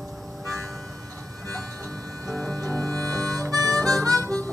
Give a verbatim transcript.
(no speech)